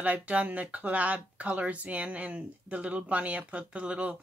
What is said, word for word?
that I've done the collab colors in, and the little bunny, I put the little